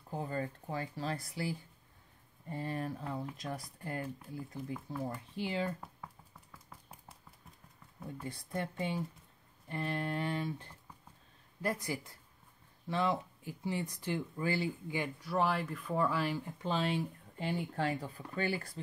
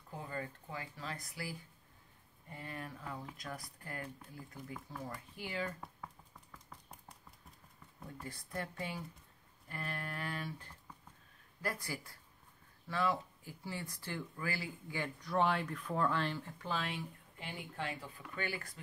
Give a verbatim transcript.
cover it quite nicely, and I'll just add a little bit more here with this tapping, and that's it. Now it needs to really get dry before I'm applying any kind of acrylics,